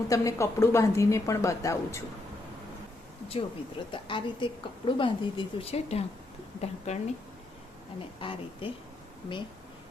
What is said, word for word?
હું તમને કપડું બાંધીને પણ બતાવું છું. જો મિત્રો, તો આ રીતે કપડું બાંધી દીધું છે ઢાંક ઢાંકણની, અને આ રીતે મેં